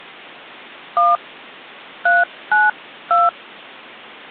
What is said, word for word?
(no speech)